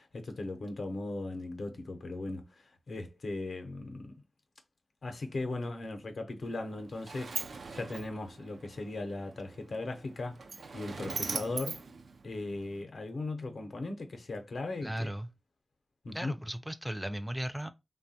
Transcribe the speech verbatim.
Esto te lo cuento a modo anecdótico, pero bueno. Este, así que bueno, eh, recapitulando, entonces ya tenemos lo que sería la tarjeta gráfica y el procesador. Eh, ¿algún otro componente que sea clave? Que... Claro, claro, Ujú. por supuesto, la memoria RAM.